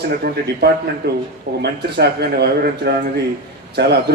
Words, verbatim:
department ఒక మంత్రి శాఖగా వ్యవహరించడం అనేది చాలా